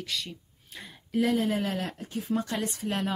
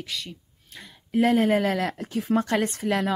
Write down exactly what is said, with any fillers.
داكشي. لا لا لا لا كيف ما قالت فلانه